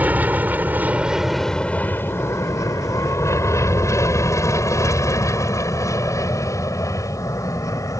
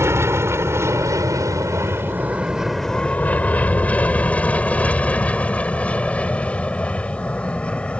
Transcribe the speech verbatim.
(no speech)